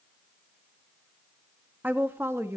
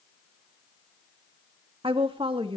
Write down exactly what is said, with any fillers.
I will follow you